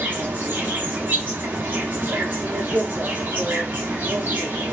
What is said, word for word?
Ecco, io penso che molti